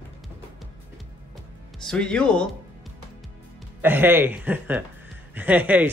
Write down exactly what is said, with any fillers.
Sweet Yule? Hey, hey,